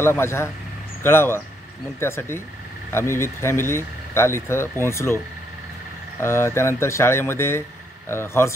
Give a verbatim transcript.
मला माझ्या कळावा म्हणून त्यासाठी आम्ही विथ फॅमिली काल इथं पोहोचलो। त्यानंतर शाळेमध्ये हॉर्स